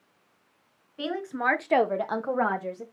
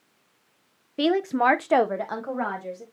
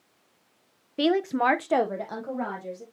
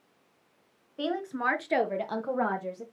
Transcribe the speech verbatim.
Felix marched over to Uncle Roger's